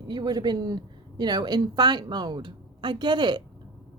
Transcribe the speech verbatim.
you would have been, you know, in fight mode. I get it.